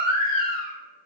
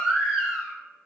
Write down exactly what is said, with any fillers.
(no speech)